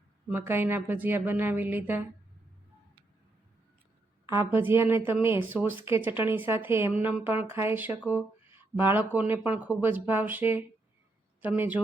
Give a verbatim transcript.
મકાઈના ભજીયા બનાવી લીધા। આ ભજીયાને તમે સોસ કે ચટણી સાથે એમનેમ પણ ખાઈ શકો, બાળકોને પણ ખૂબ જ ભાવશે। તમે જો